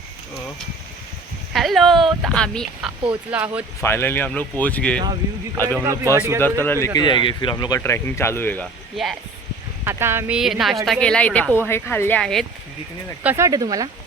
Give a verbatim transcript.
Hello, तो आम्ही पोहोचलो आहोत. फाइनली हम लोग पहुंच गए. अभी हम लोग बस उधर लेके जाएंगे, फिर हम लोग का ट्रैकिंग चालू होगा. येस. आता आम्ही नाश्ता केला, इथे पोहे खाल्ले आहेत. कसं वाटतं तुम्हाला?